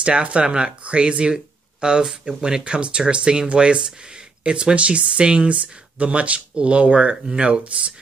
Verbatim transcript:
staff that I'm not crazy of when it comes to her singing voice. It's when she sings the much lower notes.